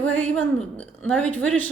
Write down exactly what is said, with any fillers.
Ви Іван навіть вирішили